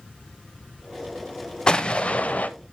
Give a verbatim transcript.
(no speech)